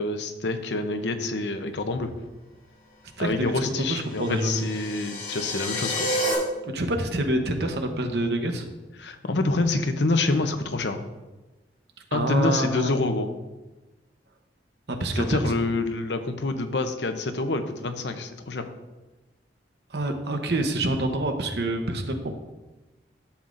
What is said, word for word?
Euh, steak, euh, nuggets et euh, cordon bleu. Avec des rostiches, mais en fait c'est tu vois, c'est la même chose quoi. Mais tu peux pas tester les tenders à la place de nuggets? En fait le problème c'est que les tenders chez moi ça coûte trop cher. Un ah. tender c'est deux euros gros. Ah parce que c'est-à-dire le, la compo de base qui est à dix-sept euros elle coûte vingt-cinq, c'est trop cher. Ah ok, c'est le genre d'endroit parce que personnellement